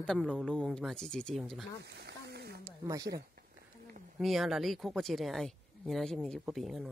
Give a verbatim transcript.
tâm lồ lồ mà chỉ chỉ chỉ dùng chứ mà mà khi nào mi à là đi khóc qua chơi này ai nhìn nói xem mình giúp có bị ngăn